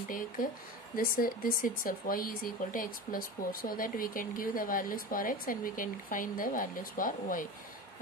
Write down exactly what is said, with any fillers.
take this uh, this itself, y is equal to x plus four, so that we can give the values for x and we can find the values for y.